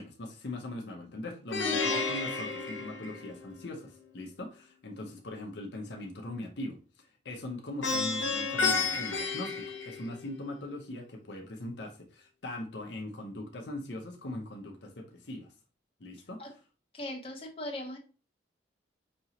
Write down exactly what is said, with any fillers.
No sé si más o menos me hago entender. Lo mismo con las otras sintomatologías ansiosas. ¿Listo? Entonces, por ejemplo, el pensamiento rumiativo. Eso, como sabemos, es un diagnóstico. Es una sintomatología que puede presentarse tanto en conductas ansiosas como en conductas depresivas. ¿Listo? Ok, entonces podríamos